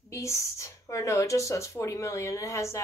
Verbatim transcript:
Beast, or no, it just says forty million, and it has that